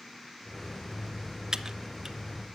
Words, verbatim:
(no speech)